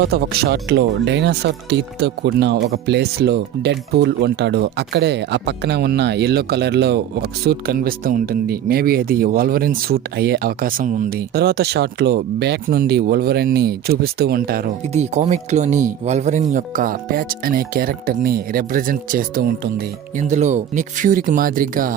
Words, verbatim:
ఒక షాట్ లో dinosaur teeth తో కూడిన ఒక ప్లేస్ లో డెడ్ పూల్ ఉంటాడు. అక్కడే ఆ పక్కన ఉన్న ఎల్లో కలర్ లో ఒక సూట్ కనిపిస్తూ ఉంటుంది. మేబీ అది వోల్వరిన్ సూట్ అయ్యే అవకాశం ఉంది. తర్వాత షాట్ లో బ్యాక్ నుండి వోల్వరిన్ ని చూపిస్తూ ఉంటారు. ఇది కామిక్ లోని వోల్వరిన్ యొక్క ప్యాచ్ అనే క్యారెక్టర్ ని రిప్రజెంట్ చేస్తూ ఉంటుంది. ఇందులో నిక్ ఫ్యూరీకి మాదిరిగా